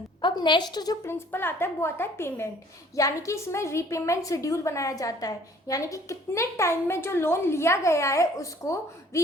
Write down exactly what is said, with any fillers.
अब नेक्स्ट जो प्रिंसिपल आता है वो आता है पेमेंट, यानी कि इसमें रीपेमेंट शेड्यूल बनाया जाता है, यानी कि कितने टाइम में जो लोन लिया गया है उसको